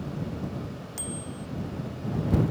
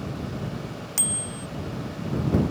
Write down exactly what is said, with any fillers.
(no speech)